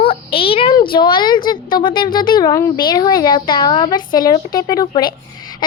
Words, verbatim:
তো এইরকম জল তোমাদের যদি রং বের হয়ে যাও, তাও আবার সেলোরোপ টেপের উপরে,